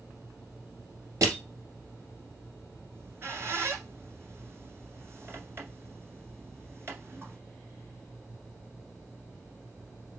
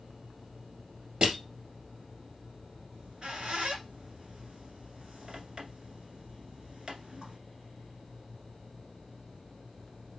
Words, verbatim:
(no speech)